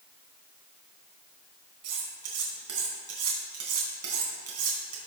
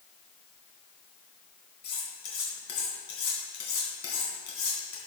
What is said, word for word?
(no speech)